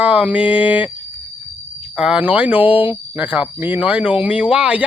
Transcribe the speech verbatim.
ก็มีน้อยโหน่งนะครับมีน้อยโหน่งมีว่า